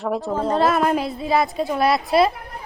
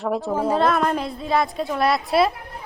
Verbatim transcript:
সবাই চলে বন্ধুরা, আমার মেজদিরা আজকে চলে যাচ্ছে